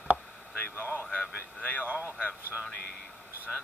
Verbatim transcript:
They all have it. They all have Sony